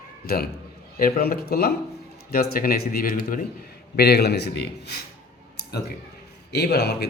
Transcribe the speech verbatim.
ডান। এরপর আমরা কী করলাম, জাস্ট এখানে এসি দিয়ে বের করতে পারি, বেরিয়ে গেলাম এসি দিয়ে। ওকে, এইবার আমার কিন্তু